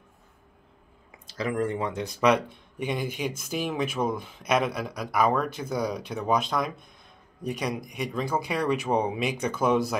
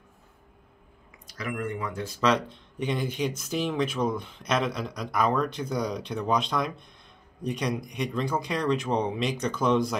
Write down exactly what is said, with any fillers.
I don't really want this, but you can hit steam, which will add an, an hour to the to the wash time. You can hit wrinkle care, which will make the clothes like